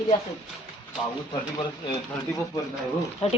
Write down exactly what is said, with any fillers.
पाऊस thirty percent thirty percent पर्यंत आहे हो.